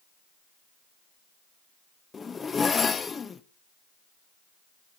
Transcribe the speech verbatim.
(no speech)